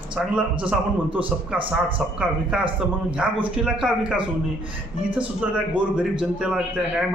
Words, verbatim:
चांगलं जसं आपण म्हणतो सबका साथ सबका विकास, तर मग ह्या गोष्टीला का विकास होऊ नये, इथं सुद्धा त्या गोरगरीब जनतेला त्या न्याय